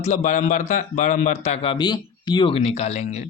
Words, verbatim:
मतलब बारंबारता बारंबारता का भी योग निकालेंगे।